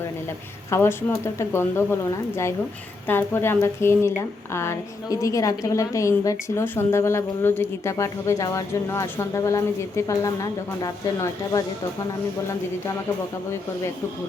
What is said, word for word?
করে নিলাম। খাওয়ার সময় অত একটা গন্ধ হলো না, যাই হোক তারপরে আমরা খেয়ে নিলাম। আর এদিকে রাত্রেবেলা একটা ইনভাইট ছিল, সন্ধ্যাবেলা বললো যে গীতা পাঠ হবে যাওয়ার জন্য। আর সন্ধ্যাবেলা আমি যেতে পারলাম না, যখন রাত্রে নয়টা বাজে তখন আমি বললাম দিদি তো আমাকে বকাবকি করবে, একটু